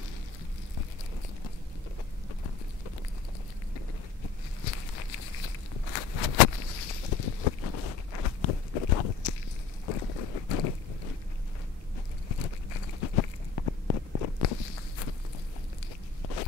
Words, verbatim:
(no speech)